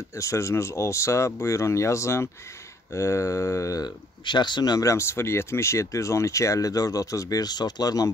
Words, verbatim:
sözünüz olsa buyurun yazın. Şəxsi nömrəm sıfır yetmiş yeddi yüz on iki əlli dörd otuz bir, sortlarla